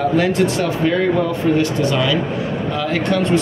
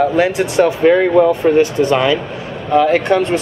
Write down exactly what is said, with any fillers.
Uh, lends itself very well for this design. Uh, it comes with